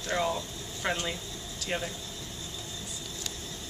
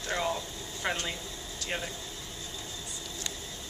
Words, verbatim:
they're all friendly together.